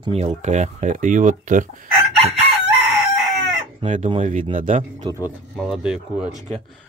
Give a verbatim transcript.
мелкая. И вот, ну я думаю, видно, да? Тут вот молодые курочки.